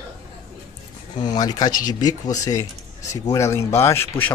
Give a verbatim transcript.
Com um alicate de bico, você segura ela embaixo, puxa